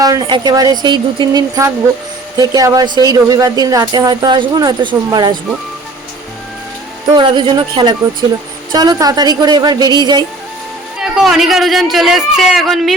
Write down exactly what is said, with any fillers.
কারণ একেবারে সেই দু তিন দিন থাকবো, থেকে আবার সেই রবিবার দিন রাতে হয়তো আসবো, নয়তো সোমবার আসবো। তো ওরা দুজনও খেলা করছিল। চলো তাড়াতাড়ি করে এবার বেরিয়ে যাই। দেখো অনিকা রোজান চলে এসছে। এখন